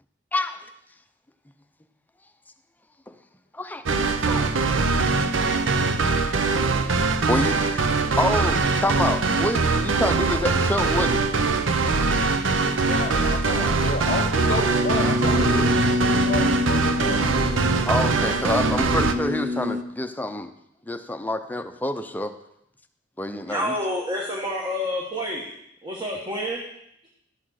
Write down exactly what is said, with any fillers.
Okay. When you, oh, come on. When you trying to do this show with you? Oh, okay, because I'm pretty sure he was trying to get something, get something like that with Photoshop. But you know. No, S M R uh, Quay. What's up, twin?